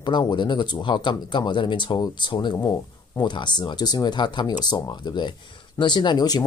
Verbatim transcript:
不然我的那个主号干干嘛在那边抽抽那个莫莫塔斯嘛？就是因为他他没有送嘛，对不对？那现在牛起莫